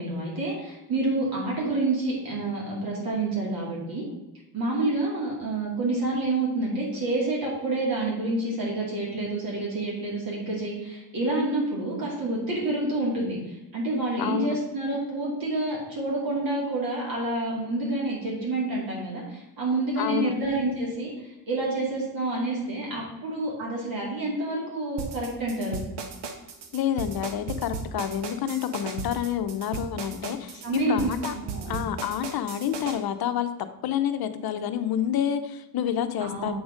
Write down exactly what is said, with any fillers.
అయితే మీరు ఆట గురించి ఆహ్, ప్రస్తావించారు కాబట్టి, మామూలుగా ఆహ్, కొన్నిసార్లు ఏమవుతుందంటే చేసేటప్పుడే దాని గురించి సరిగ్గా చేయట్లేదు, సరిగ్గా చేయట్లేదు, సరిగ్గా చెయ్యి ఇలా అన్నప్పుడు కాస్త ఒత్తిడి పెరుగుతూ ఉంటుంది. అంటే వాళ్ళేం అవును. చేస్తున్నారో పూర్తిగా చూడకుండా కూడా అలా ముందుగానే జడ్జ్‌మెంట్ అంటాం గదా! ఆ ముందుగానే అవును. నిర్ధారించేసి ఇలా చేసేస్తున్నాం అనేస్తే అప్పుడు అదసలు అది ఎంతవరకు కరెక్ట్ అంటారు? లేదండి. అదైతే కరెక్ట్ కాదు. ఎందుకనంటే ఒక మెంటార్ అనేది ఉన్నారు అనంటే, ఇప్పుడు సమయం ఆట ఆ! ఆ! ఆట ఆడిన తర్వాత వాళ్ళ తప్పులనేది వెతకాలి గానీ, ముందే నువ్విలా చేస్తావు. ఆ!